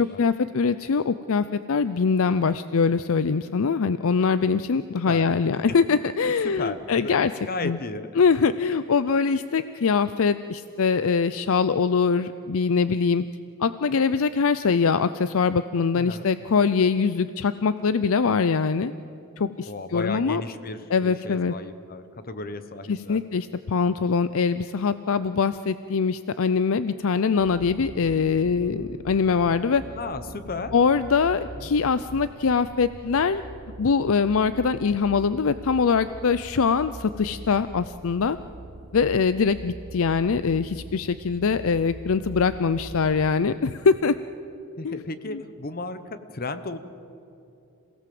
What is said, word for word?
kıyafet üretiyor. O kıyafetler binden başlıyor, öyle söyleyeyim sana. Hani, onlar benim için hayal yani. Süper. Eee, Gayet gerçekten. iyi. O, böyle, işte, kıyafet, işte, eee, şal olur, bir, ne bileyim, aklına gelebilecek her şey ya, aksesuar bakımından. Evet. İşte, kolye, yüzük, çakmakları bile var yani. Çok O! istiyorum Bayağı ama geniş bir, eee, Evet, şeye evet. sahipler, kategoriye sahipler. Kesinlikle, işte, pantolon, elbise, hatta bu bahsettiğim, işte, anime, bir tane Nana diye bir, eee, anime vardı ve A! Süper. oradaki aslında kıyafetler bu, eee, markadan ilham alındı ve tam olarak da şu an satışta aslında ve, eee, direkt bitti yani. Eee, hiçbir şekilde, eee, kırıntı bırakmamışlar yani. Peki, bu marka trend ol